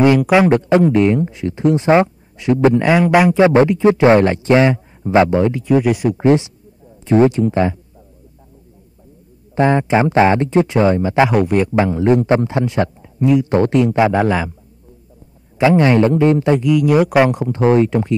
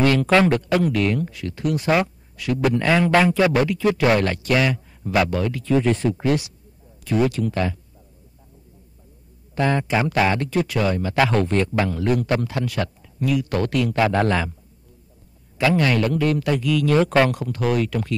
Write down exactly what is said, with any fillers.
Nguyện con được ân điển, sự thương xót, sự bình an ban cho bởi Đức Chúa Trời là Cha và bởi Đức Chúa Giêsu Christ, Chúa chúng ta. Ta cảm tạ Đức Chúa Trời mà ta hầu việc bằng lương tâm thanh sạch như tổ tiên ta đã làm. Cả ngày lẫn đêm ta ghi nhớ con không thôi, trong khi